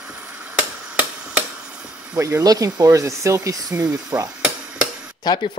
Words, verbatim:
What you're looking for is a silky smooth froth. Tap your